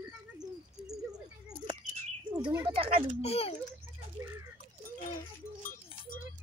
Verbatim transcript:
Dum pataka dum.